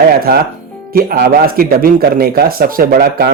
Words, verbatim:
आया था कि आवाज की डबिंग करने का सबसे बड़ा काम